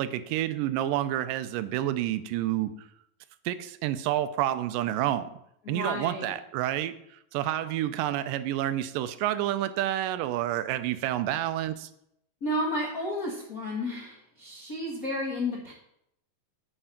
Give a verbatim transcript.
like a kid who no longer has the ability to fix and solve problems on their own. And you don't want Right. that, right? So how have you kind of have you learned you still struggling with that or have you found balance? Now, my oldest one, she's very independent.